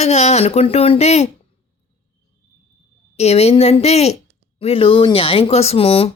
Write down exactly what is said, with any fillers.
అలాగా అనుకుంటూ ఉంటే ఏమైందంటే వీళ్ళు న్యాయం కోసము